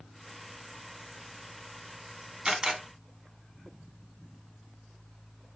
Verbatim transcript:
(no speech)